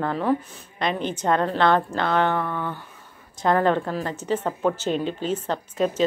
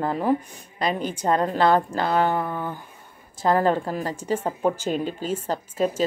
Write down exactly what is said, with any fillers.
అనుకుంటున్నాను. అండ్ ఈ ఛానల్ నా నా ఛానల్ ఎవరికైనా నచ్చితే సపోర్ట్ చేయండి ప్లీజ్, సబ్స్క్రైబ్